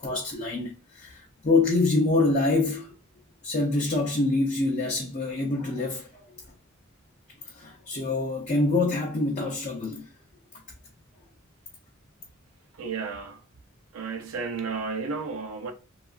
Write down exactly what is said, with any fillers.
cross the line. Growth leaves you more alive. Self destruction leaves you less ab- able to live. So, can growth happen without struggle? Yeah, uh, it's an uh, you know uh, what